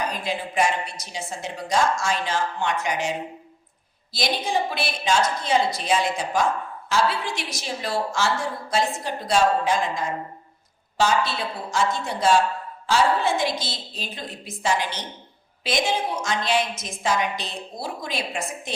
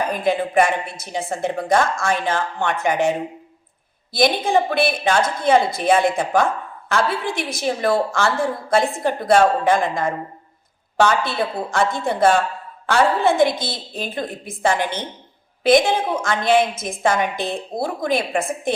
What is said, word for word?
ఇండ్లను ప్రారంభించిన సందర్భంగా ఆయన మాట్లాడారు. ఎన్నికలప్పుడే రాజకీయాలు చేయాలే తప్ప అభివృద్ధి విషయంలో అందరూ కలిసికట్టుగా ఉండాలన్నారు. పార్టీలకు అతీతంగా అర్హులందరికీ ఇండ్లు ఇప్పిస్తానని, పేదలకు అన్యాయం చేస్తానంటే ఊరుకునే ప్రసక్తే